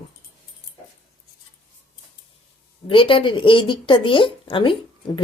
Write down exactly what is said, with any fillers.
গ্রেটারের এই দিকটা দিয়ে আমি